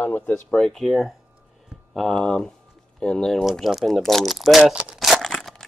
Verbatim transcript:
on with this brake here, um, and then we'll jump into Bowman's Best.